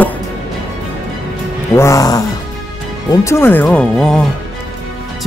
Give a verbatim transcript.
와, 엄청나네요. 와.